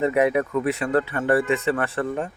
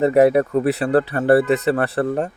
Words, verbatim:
গাড়িটা খুবই সুন্দর, ঠান্ডা হইতেছে মাশাআল্লাহ।